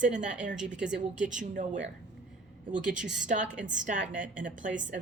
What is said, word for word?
sit in that energy because it will get you nowhere. It will get you stuck and stagnant in a place of